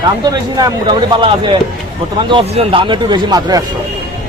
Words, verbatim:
দাম তো বেশি না, মোটামুটি পালা আছে। বর্তমান যে অক্সিজেন দাম একটু বেশি, মাত্র একশো।